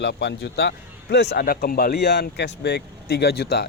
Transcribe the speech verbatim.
delapan juta plus ada kembalian cashback tiga juta.